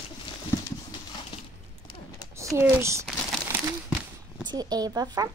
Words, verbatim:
Here's to Ava from